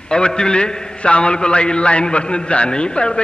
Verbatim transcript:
अब तिमीले चामलको लागि लाइन बस्न जानै पर्दैन।